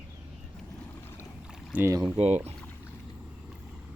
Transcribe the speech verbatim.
นี่ผมก็